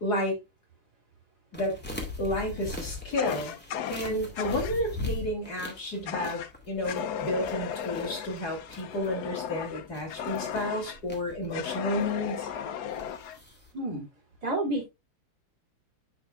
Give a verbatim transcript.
like that life is a skill, and I wonder if dating apps should have, you know, built-in tools to help people understand attachment styles or emotional needs. Hmm, that would be